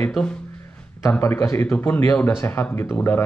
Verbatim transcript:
itu tanpa dikasih itu pun dia udah sehat gitu, udah